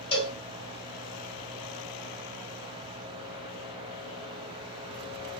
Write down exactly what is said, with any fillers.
(no speech)